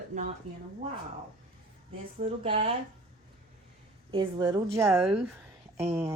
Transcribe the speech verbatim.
but not in a while. This little guy is little Joe, and